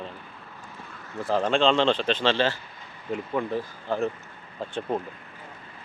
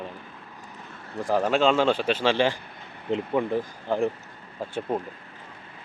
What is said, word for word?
സാധാരണ കാണുന്നതാണ്, പക്ഷെ അത്യാവശ്യം നല്ല വലുപ്പമുണ്ട്, ആ ഒരു പച്ചപ്പുമുണ്ട്.